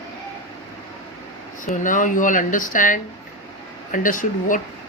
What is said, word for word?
So now you all understand understood what